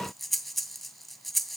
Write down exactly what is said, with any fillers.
(no speech)